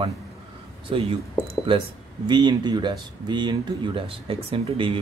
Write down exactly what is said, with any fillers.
one. So u plus v into u dash, v into u dash, x into dv